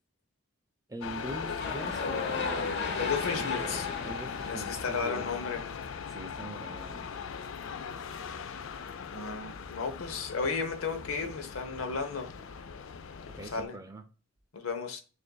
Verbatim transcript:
El Doofenshmirtz. El Doofenshmirtz. Es que está raro el nombre. Sí, está raro. Uh, no, pues, oye, ya me tengo que ir, me están hablando. Okay, Sale. Sin problema. Nos vemos.